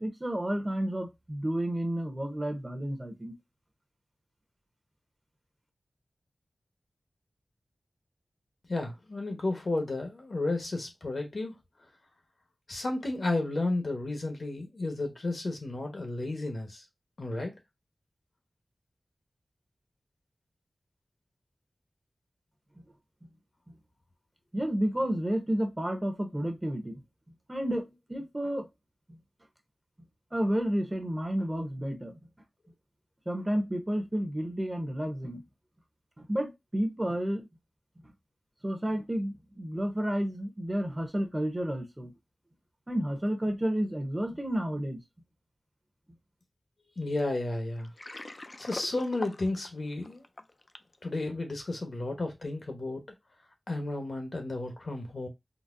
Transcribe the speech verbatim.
It's uh, all kinds of doing in work life balance, I think. Yeah, when you go for the rest is productive, something I've learned the recently is that rest is not a laziness. All right. Yes, because rest is a part of a productivity. And uh, if uh, a well reset mind works better, sometimes people feel guilty and relaxing. But people, society glorifies their hustle culture also. And hustle culture is exhausting nowadays. Yeah, yeah, yeah. So so many things we today we discuss a lot of things about environment and the work from home.